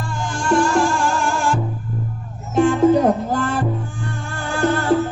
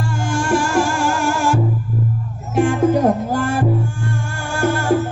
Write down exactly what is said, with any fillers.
kadung lan